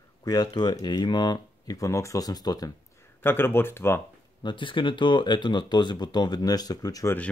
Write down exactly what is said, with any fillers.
която я има Equinox осемстотин. Как работи това? Натискането ето на този бутон веднъж се включва режим